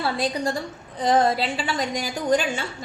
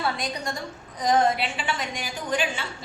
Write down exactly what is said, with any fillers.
വന്നേക്കുന്നതും രണ്ടെണ്ണം വരുന്നതിനകത്ത് ഒരെണ്ണം